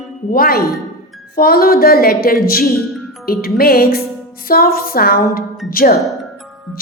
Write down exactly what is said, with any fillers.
Y. Follow the letter G. It makes soft sound J.